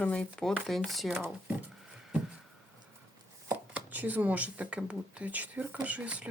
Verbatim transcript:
потенціал. Чи зможе таке бути? Четвірка жезлів.